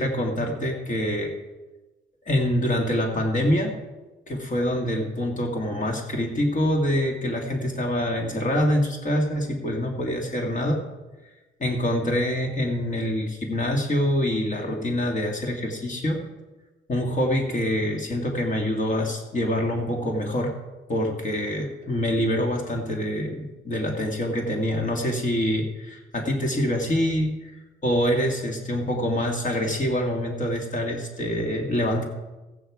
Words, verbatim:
Quería contarte que en durante la pandemia, que fue donde el punto como más crítico de que la gente estaba encerrada en sus casas y, pues, no podía hacer nada, encontré en el gimnasio y la rutina de hacer ejercicio un hobby que siento que me ayudó a s llevarlo un poco mejor, porque me liberó bastante de de la tensión que tenía. No sé si a ti te sirve así o eres, este, un poco más agresivo al momento de estar, este, levantando.